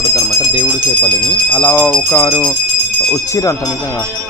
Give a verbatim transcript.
అనమాట దేవుడి చేపలు ఇవి. అలా ఒకరు వచ్చిరంట నిజంగా